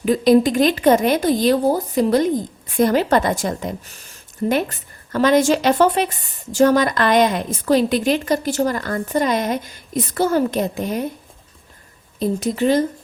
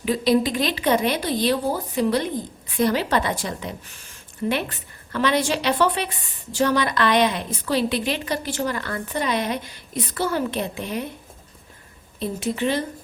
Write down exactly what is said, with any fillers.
Integrate कर रहे हैं, तो ये वो सिंबल से हमें पता चलता है। नेक्स्ट हमारा जो एफ ऑफ एक्स जो हमारा आया है, इसको इंटीग्रेट करके जो हमारा आंसर आया है, इसको हम कहते हैं इंटीग्रल